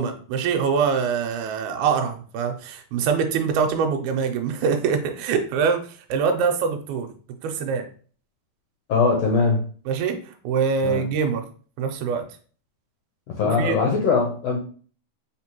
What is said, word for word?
ماشي، هو آه، عقرب، فاهم؟ مسمي التيم بتاعه تيم ابو الجماجم. فاهم؟ الواد ده اصلا دكتور دكتور سنان. اه تمام. ماشي، اه. وجيمر في نفس الوقت. وفي فعلى فكره